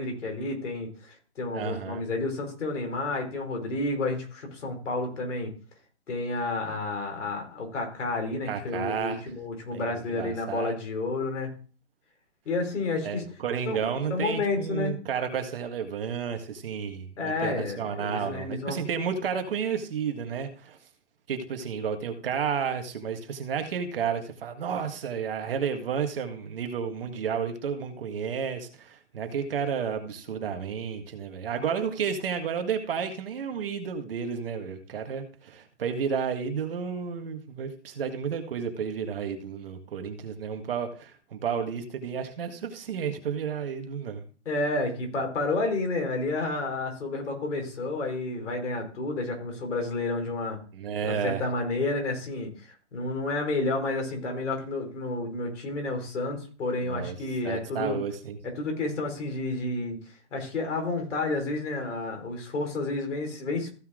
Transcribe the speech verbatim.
Henrique ali, tem, tem uns Aham. nomes ali. O Santos tem o Neymar, e tem o Rodrigo, aí a gente puxa pro São Paulo também. Tem a, a- a- o Kaká ali, né? Que foi o Kaká, último, o último aí brasileiro ali na bola embaçado. de ouro, né? E assim, acho que É, são, Coringão não são tem, tipo, momentos, um né? cara com essa relevância, assim, É, eles, internacional, não. Mas, eles tipo assim, tem vão. muito cara conhecido, né? Que, tipo assim, igual tem o Cássio, mas, tipo assim, não é aquele cara que você fala, nossa, a relevância nível mundial ali que todo mundo conhece, não é aquele cara absurdamente, né, velho? Agora o que eles têm agora é o Depay, que nem é um ídolo deles, né, velho? O cara, pra ele virar ídolo, vai precisar de muita coisa pra ele virar ídolo no Corinthians, né? Um, pau, um paulista ali, acho que não é suficiente pra virar ídolo, não. É, que pa- parou ali, né? Ali a, a soberba começou, aí vai ganhar tudo, aí já começou o Brasileirão de uma, de uma certa Né? maneira, né? Assim, não, não é a melhor, mas assim, tá melhor que o meu, que meu, meu time, né? O Santos, porém eu acho Nossa, que é Santos tá tudo, osso, é tudo questão assim de, de- acho que a vontade, às vezes, né? a- o esforço às vezes vence, vence